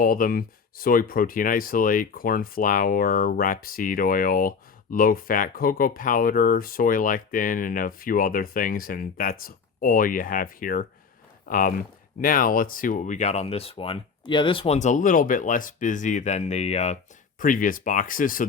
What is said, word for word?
call them soy protein isolate, corn flour, rapeseed oil, low-fat cocoa powder, soy lectin, and a few other things, and that's all you have here. Um, now, let's see what we got on this one. Yeah, this one's a little bit less busy than the uh, previous boxes, so